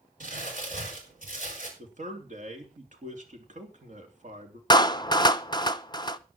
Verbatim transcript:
The third day he twisted coconut fiber.